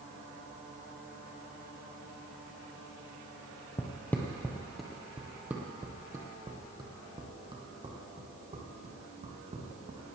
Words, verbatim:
(no speech)